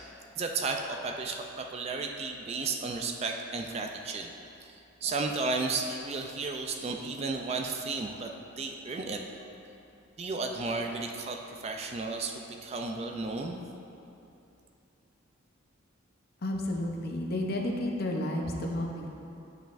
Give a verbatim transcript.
is a type of popularity based on respect and gratitude. Sometimes real heroes don't even want fame, but they earn it. Do you admire medical professionals who become well known? Absolutely. They dedicate their lives to helping